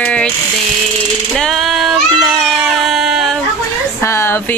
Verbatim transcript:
birthday, love, love. Happy